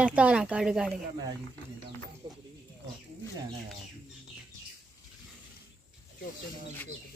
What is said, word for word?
तारा cut cut के